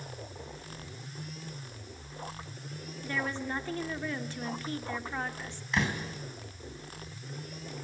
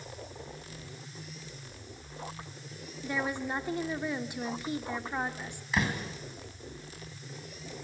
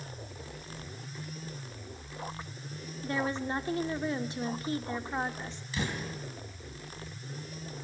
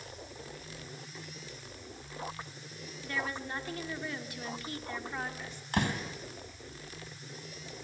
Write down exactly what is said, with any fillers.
There was nothing in the room to impede their progress.